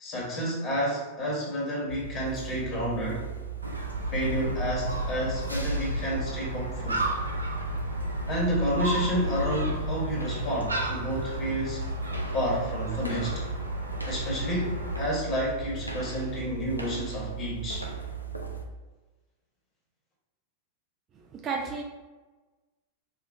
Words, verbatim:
Success asks us whether we can stay grounded. Failure asks us whether we can stay hopeful. And the conversation around how we respond to both feels far from finished, especially as life keeps presenting new versions of each. Continue.